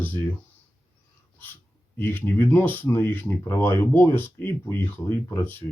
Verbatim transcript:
їхні відносини, їхні права і обов'язки, і поїхали, і працюють.